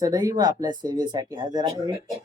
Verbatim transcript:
सदैव आपल्या सेवेसाठी हजर आहे.